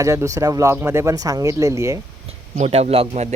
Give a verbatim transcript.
माझ्या दुसऱ्या व्लॉगमध्ये पण सांगितलेली आहे, मोठ्या व्लॉगमध्ये.